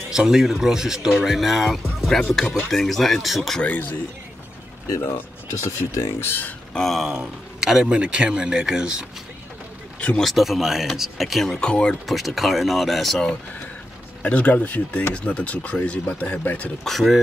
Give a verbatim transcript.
So I'm leaving the grocery store right now. Grabbed a couple of things, nothing too crazy. You know, just a few things. Um, I didn't bring the camera in there because too much stuff in my hands. I can't record, push the cart and all that. So I just grabbed a few things, nothing too crazy. About to head back to the crib.